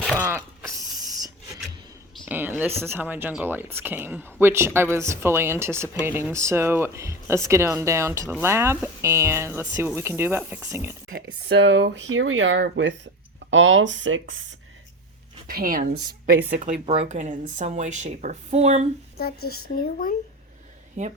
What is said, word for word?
box. And this is how my jungle lights came, which I was fully anticipating. So let's get on down to the lab and let's see what we can do about fixing it. Okay, so here we are with all six pans basically broken in some way, shape, or form. Is that this new one? Yep,